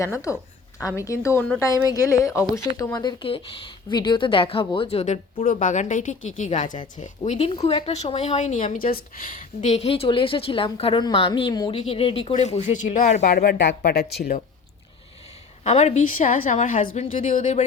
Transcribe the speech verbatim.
জানো তো, আমি কিন্তু অন্য টাইমে গেলে অবশ্যই তোমাদেরকে ভিডিওতে দেখাবো যে ওদের পুরো বাগানটাই ঠিক কী কী গাছ আছে। ওই দিন খুব একটা সময় হয়নি, আমি জাস্ট দেখেই চলে এসেছিলাম, কারণ মামি মুড়ি রেডি করে বসেছিল আর বারবার ডাক পাঠাচ্ছিল। আমার বিশ্বাস আমার হাজব্যান্ড যদি ওদের